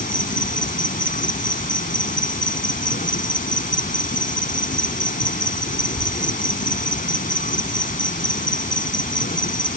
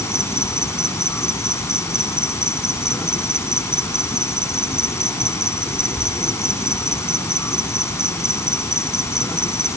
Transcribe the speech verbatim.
(no speech)